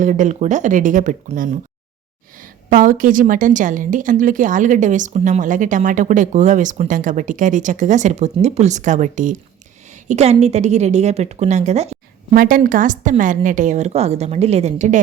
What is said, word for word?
ఆలుగడ్డలు కూడా రెడీగా పెట్టుకున్నాను. పావు కేజీ మటన్ చాలండి. అందులోకి ఆలుగడ్డ వేసుకుంటున్నాము, అలాగే టమాటా కూడా ఎక్కువగా వేసుకుంటాం కాబట్టి కర్రీ చక్కగా సరిపోతుంది పులుసు కాబట్టి. ఇక అన్నీ తడిగి రెడీగా పెట్టుకున్నాం కదా, మటన్ కాస్త మ్యారినేట్ అయ్యే వరకు ఆగుదామండి, లేదంటే